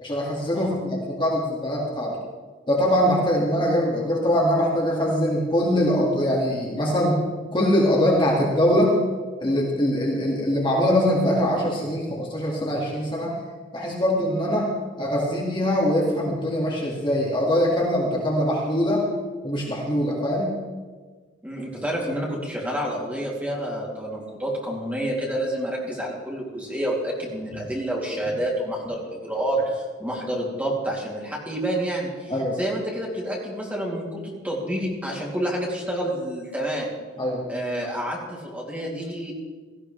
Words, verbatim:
عشان اخزنه في قاعده البيانات بتاعته. ده طبعا محتاج ان انا غير غير طبعا ان انا محتاج اخزن كل القضايا، يعني مثلا كل القضايا بتاعت الدوله اللي اللي, اللي معموله مثلا في اخر عشر سنين خمستاشر سنه عشرين سنه، بحيث برضو ان انا اغذيه بيها ويفهم الدنيا ماشيه ازاي، قضايا كامله متكامله محلوله ومش محلوله، فاهم؟ مم، انت تعرف ان انا كنت شغال على قضيه فيها تناقضات قانونيه كده، لازم اركز على كل جزئيه واتاكد من الادله والشهادات ومحضر الاجراءات ومحضر الضبط عشان الحق يبان، يعني ايوه زي ما انت كده بتتاكد مثلا من كود التطبيق عشان كل حاجه تشتغل تمام. ايوه آه، قعدت في القضيه دي